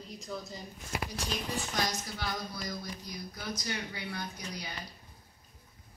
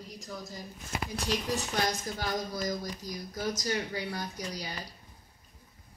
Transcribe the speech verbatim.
He told him, "And take this flask of olive oil with you. Go to Ramoth Gilead."